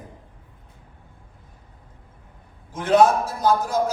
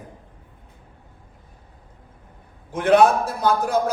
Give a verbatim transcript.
ગુજરાતને માત્ર